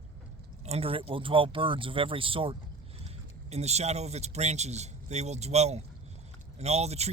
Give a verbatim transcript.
Under it will dwell birds of every sort. In the shadow of its branches they will dwell, and all the trees